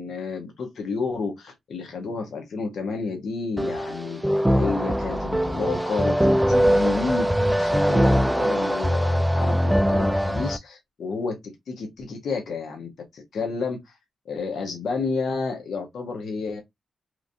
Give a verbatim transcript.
بطولة اليورو اللي خدوها في ألفين وثمانية دي، يعني هي كانت وهو التكتيكي التيكي تاكا. يعني انت بتتكلم آه، اسبانيا يعتبر هي